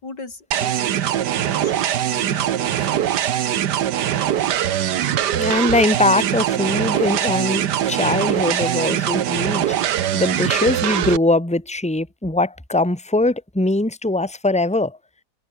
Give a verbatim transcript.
Food is And the impact of food in, on childhood is also huge. The dishes we grow up with shape what comfort means to us forever.